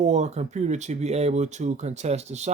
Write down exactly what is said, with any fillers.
for a computer to be able to contest the